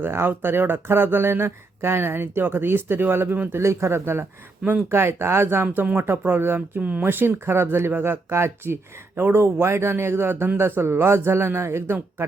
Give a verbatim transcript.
अवतार एवढा खराब झाला आहे ना काय नाही. आणि तेव्हा कधी इस्त्रीवाला बी म्हणतो लई खराब झाला. मग काय तर आज आमचा मोठा प्रॉब्लेम, आमची मशीन खराब झाली बघा काचची. एवढं वाईट आणि एकदा धंदाचा लॉस झाला ना एकदम.